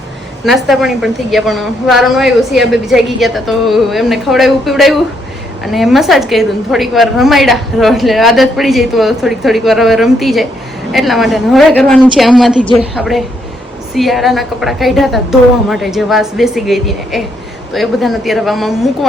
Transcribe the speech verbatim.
નાસ્તા પાણી પણ થઈ ગયા, પણ વારો ન આવ્યો. સિયા બેબી જાગી ગયા હતા તો એમને ખવડાવ્યું પીવડાવ્યું અને મસાજ કર્યું ને થોડીક વાર રમાડ્યા. એટલે આદત પડી જાય તો થોડીક થોડીક વાર હવે રમતી જાય એટલા માટે. હવે કરવાનું છે આમાંથી જે આપણે શિયાળાના કપડાં કાઢ્યા હતા ધોવા માટે, જે વાસ બેસી ગઈ હતી ને એ, તો એ બધાને અત્યારે આમાં મૂકવા